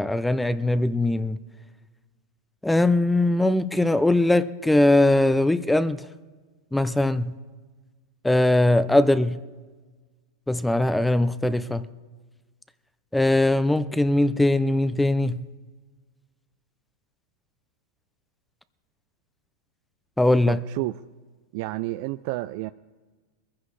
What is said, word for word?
أغاني أجنبي لمين؟ أم ممكن أقول لك ذا ويك إند مثلا. آه، أدل، بسمع لها أغاني مختلفة. آه، ممكن مين تاني مين تاني أقول لك. شوف، يعني انت يعني